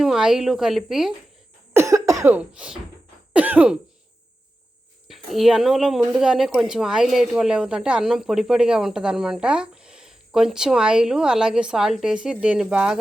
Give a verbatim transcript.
Oil కలిపి ఈ అన్నంలో ముందుగానే కొంచెం ఆయిల్ వేయటం వల్ల ఏమవుతుందంటే అన్నం పొడి పొడిగా ఉంటుంది అనమాట. కొంచెం ఆయిల్ అలాగే సాల్ట్ వేసి దీన్ని బాగా